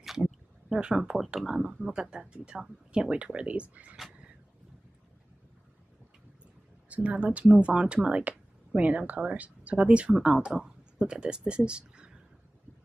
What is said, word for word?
And they're from Portomano. Look at that detail. I can't wait to wear these. So now let's move on to my like random colors. So I got these from Aldo. Look at this. This is